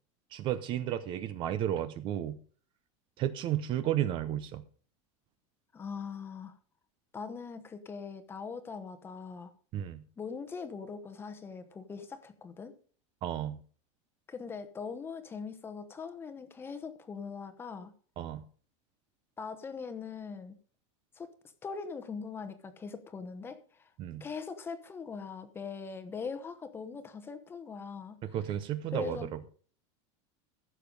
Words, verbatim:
주변 지인들한테 얘기 좀 많이 들어가지고 대충 줄거리는 알고 있어. 아, 나는 그게 나오자마자 음, 뭔지 모르고 사실 보기 시작했거든? 어, 근데 너무 재밌어서 처음에는 계속 보다가 어, 나중에는 소- 스토리는 궁금하니까 계속 보는데 음. 계속 슬픈 거야. 매, 매 화가 너무 다 슬픈 거야. 그거 되게 슬프다고 그래서 하더라고.